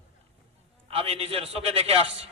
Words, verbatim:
আমি নিজের চোখে দেখে আসছি।